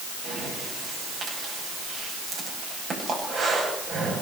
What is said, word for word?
(no speech)